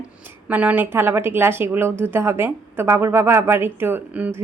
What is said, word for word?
মানে অনেক থালাবাটি গ্লাস এগুলোও ধুতে হবে। তো বাবুর বাবা আবার একটু